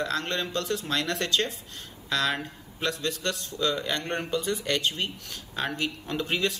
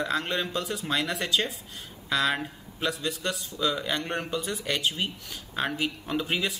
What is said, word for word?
angular impulse is minus H F and plus viscous uh, angular impulse is H V, and we on the previous